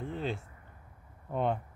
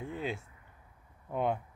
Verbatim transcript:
Есть. О.